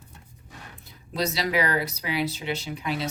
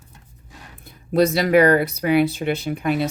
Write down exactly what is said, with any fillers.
Wisdom, bearer, experience, tradition, kindness,